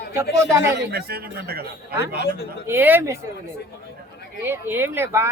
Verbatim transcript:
చెప్పొద్దు అనేది ఏ మెసేజ్ లేదు, ఏం లేదు.